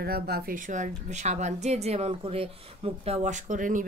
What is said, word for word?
বা face wash সাবান যে যেমন করে মুখটা ওয়াশ করে নিবে।